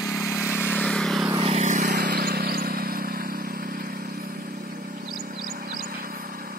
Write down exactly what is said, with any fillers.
(no speech)